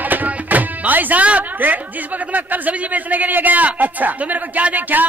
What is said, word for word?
भाई साहब जिस वक्त मैं कल सब्जी बेचने के लिए गया, अच्छा, तो मेरे को क्या देखा?